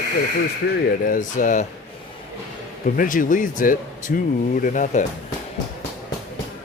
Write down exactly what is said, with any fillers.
for the first period as uh, Bemidji leads it two to nothing.